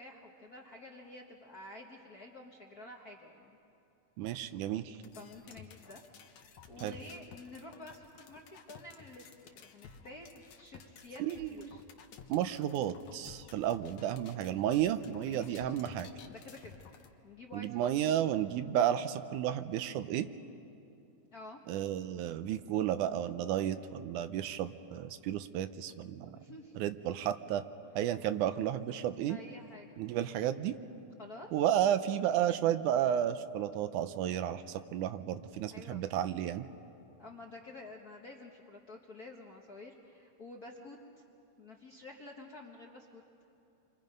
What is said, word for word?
تفاح وكده، الحاجة اللي هي تبقى عادي في العلبة مش هيجرالها حاجة يعني. ماشي جميل. فممكن اجيب ده حلو. ونروح بقى السوبر ماركت بقى نعمل لست، هنحتاج شيبسيات كتير. مشروبات في الاول ده اهم حاجه، الميه الميه دي اهم حاجه. ده كده كده نجيب نجيب ميه، ونجيب بقى على حسب كل واحد بيشرب ايه. اه آه، في كولا بقى ولا دايت ولا بيشرب سبيروس باتس ولا ريد بول، حتى ايا كان بقى كل واحد بيشرب ايه. اي حاجة نجيب الحاجات دي، خلاص. وبقى في بقى شويه بقى شوكولاتات عصاير على حسب كل واحد، برضه في ناس ايوه بتحب تعلي يعني. اما ده كده انا لازم شوكولاتات ولازم عصاير وبسكوت، مفيش رحلة تنفع من غير بسكوت.